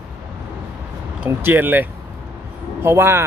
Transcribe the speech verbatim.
ของเจียนเลยเพราะว่า